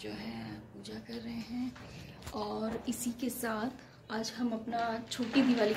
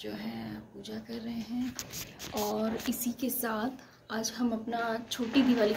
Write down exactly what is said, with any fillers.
जो है पूजा कर रहे हैं। और इसी के साथ आज हम अपना छोटी दिवाली